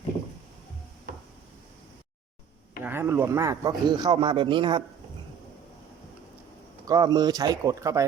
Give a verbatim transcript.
อย่าให้มันหลวมมากก็คือเข้ามาแบบนี้นะครับก็มือใช้กดเข้าไป